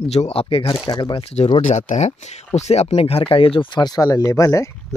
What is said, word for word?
जो आपके घर के अगल बगल से जो रोड जाता है उससे अपने घर का ये जो फर्श वाला लेवल है